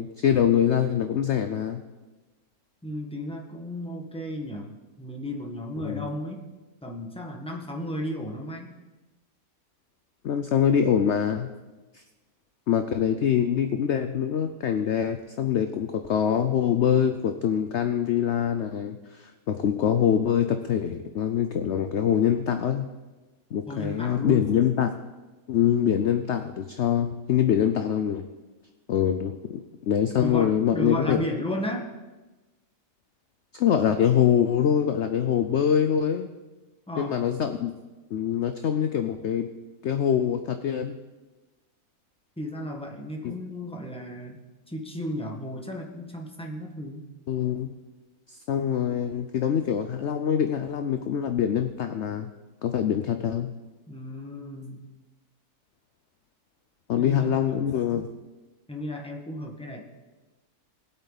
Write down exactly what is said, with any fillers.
chia đầu người ra thì nó cũng rẻ mà. Ừ, tính ra cũng ok nhỉ. Mình đi một nhóm người Ừ. đông ấy, tầm chắc là năm sáu người đi ổn không anh? Năm sau nó đi ổn mà. Mà cái đấy thì đi cũng đẹp nữa, cảnh đẹp, xong đấy cũng có có hồ bơi của từng căn villa này, và cũng có hồ bơi tập thể, nó như kiểu là một cái hồ nhân tạo ấy, một Hồ nhân cái tạo uh, luôn. biển nhân tạo. Ừ, biển nhân tạo để cho hình như biển nhân tạo là gì. Ừ, đấy Được xong rồi gọi mọi được người có gọi là thể, biển luôn á. chắc gọi là cái hồ thôi, gọi là cái hồ bơi thôi ấy. Nhưng mà Ờ. nó rộng. Ừ, nó trông như kiểu một cái cái hồ thật ấy. Thì ra là vậy nên cũng gọi là chill chill nhỏ, hồ chắc là cũng trong xanh các thứ. Ừ. Xong rồi thì giống như kiểu Hạ Long ấy, Vịnh Hạ Long thì cũng là biển nhân tạo mà, có phải biển thật đâu. Ừm, Còn đi em Hạ nghĩ là Long cũng được. em nghĩ là em cũng hợp cái này.